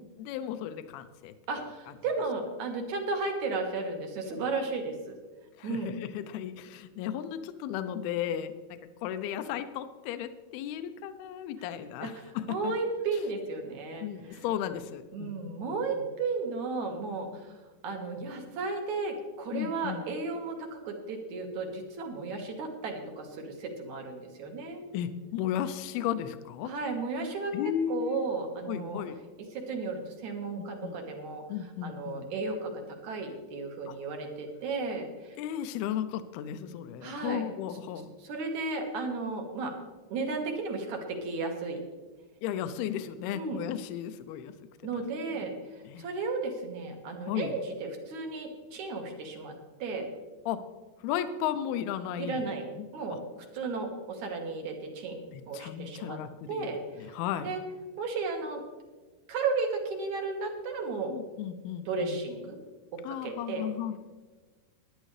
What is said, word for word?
でもうそれで完成っていうあ感じででもあのちゃんと入ってらっしゃるんですよ。素晴らしいです。ね、ほんのちょっとなのでなんかこれで野菜取ってるって言えるかなみたいなもう一品ですよね、うん、そうなんです、うん、もう一品のもうあの野菜でこれは栄養も高くってっていうと実はもやしだったりとかする説もあるんですよね。え、もやしがですか？はい、もやしが結構あの、はいはい、一説によると専門家とかでも、うん、あの栄養価が高いっていうふうに言われてて、えー、知らなかったですそれ。はい、そ, それであのまあ値段的にも比較的安い。いや安いですよね。もやしすごい安くて。ので。それをですね、あのレンジで普通にチンをしてしまって、あ、フライパンもいらない。いらない。もう普通のお皿に入れてチンをしてしまって、はい、でもしあのカロリーが気になるんだったらもうドレッシングをかけて、